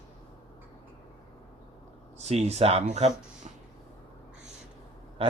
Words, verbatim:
สี่สามครับ